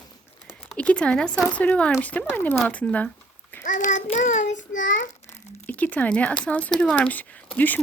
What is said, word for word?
İki tane asansörü varmış değil mi annem altında? Evet, ne varmışlar? İki tane asansörü varmış. Düşme